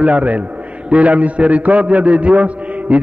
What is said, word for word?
la red, de la misericordia de Dios y